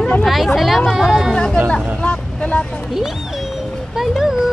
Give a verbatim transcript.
Ay, salamat. Kalat, kalat. Kalat. Hello.